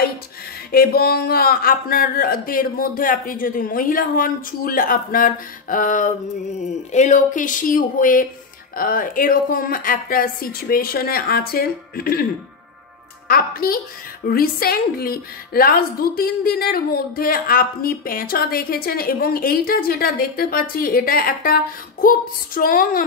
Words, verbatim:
এবং আপনাদের মধ্যে আপনি যদি মহিলা হন, চুল আপনার এলো কেশি হয়ে এরকম একটা সিচুয়েশনে আছেন। আপনি রিসেন্টলি লাস্ট দু তিন দিনের মধ্যে আপনি পেঁচা দেখেছেন এবং এইটা যেটা দেখতে পাচ্ছি এটা একটা খুব স্ট্রং